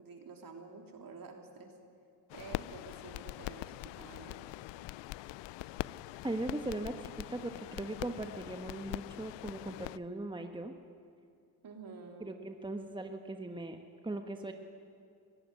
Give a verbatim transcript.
Los amo mucho, ¿verdad? Los tres. A mí me gustaría una chiquita porque creo que compartiríamos mucho como compartimos mi mamá y yo. Uh-huh. Creo que entonces algo que sí me, con lo que soy